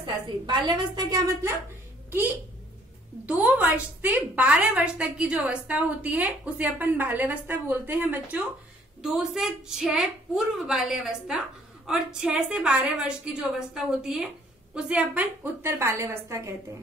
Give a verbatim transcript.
से। बाल्यावस्था क्या मतलब कि दो वर्ष से बारह वर्ष तक की जो अवस्था होती है उसे अपन बाल्यावस्था बोलते हैं बच्चों। दो से छह पूर्व बाल्यावस्था और छह से बारह वर्ष की जो अवस्था होती है उसे अपन उत्तर बाल्यावस्था कहते हैं।